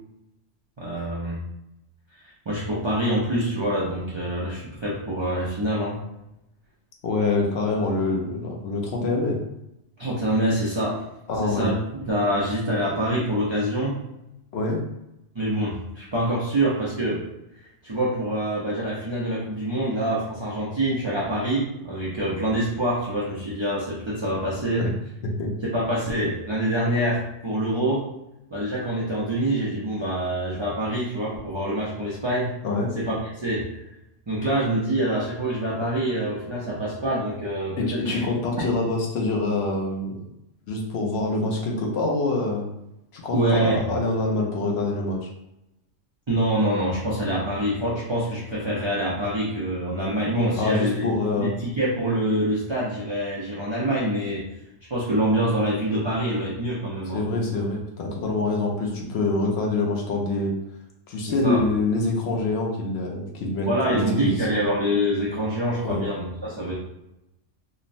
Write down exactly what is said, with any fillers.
Hem, moi, je suis pour Paris en plus, tu vois? Donc heu, là, je suis prêt pour, heu, la finale, hein. Ouais, carrément, le, le, non, le trente et un mai. trente et un mai, c'est ça, Ah c'est ça. ouais. Tu as j'hésite à aller à Paris pour l'occasion Ouais. mais bon, je suis pas encore sûr parce que, tu vois, pour, heu, bah, déjà la finale de la coupe du monde, là, France-Argentine, je suis allé à Paris avec, heu, plein d'espoir, tu vois? Je me suis dit: «Ah, c'est peut-être ça va passer». C'est pas passé. L'année dernière, pour l'Euro, bah, déjà quand on était en demi, j'ai dit: «Bon, bah, je vais à Paris», tu vois? Pour voir le match contre l'Espagne, Ouais. c'est pas passé. Donc là, je me dis, heu, à chaque fois que je vais à Paris, heu, au final, ça passe pas donc heu, Et tu, peut-être que tu comptes partir là-bas, c'est-à-dire euh, juste pour voir le match quelque part ou euh, tu comptes pas ouais. aller en Allemagne pour regarder le match? Non, non, non, je pense aller à Paris. Fran je pense que je préférerais aller à Paris qu'en Allemagne. Bon, si Ah, j'avais juste les pour... les euh, tickets pour le le stade, j'irais j'irais en Allemagne, mais je pense que l'ambiance dans la ville de Paris, elle doit être mieux quand même, C'est hein? vrai, c'est vrai, tu as totalement raison. En plus, tu peux regarder le match dans des... Tu C'est sais, les, ça. les écrans géants qu'ils euh, qu'ils mettent, Voilà, ils ils ont dit qu'il utilisent. allait y avoir les écrans géants, je crois Ouais. bien, donc ça, ça va être